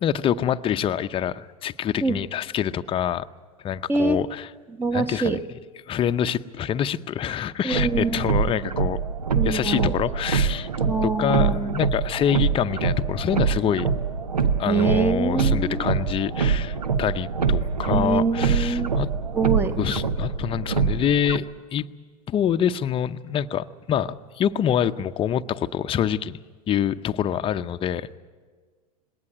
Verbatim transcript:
なんか例えば困ってる人がいたら積極的うん。に助けるとか、なんかえー、こう、なんていうんですかね、素晴らしい。フレンドシップ、フレンドシップ うえっと、ん。なんかこう、優しいところあとか、なんあ。か正義感みたいなところ、そういうのはすごい、あのー住んええでて感じたりとえか、あすごい。と、そあとなんですかね。で、一方で、その、なんか、まあ、良くも悪くもこう思ったことを正直に言うところはあるので、